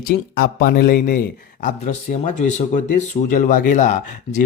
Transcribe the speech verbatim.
teaching આપવાને લઈને આપ દ્રશ્યમાં જોઈ શકો તે સુજલ વાઘેલા જે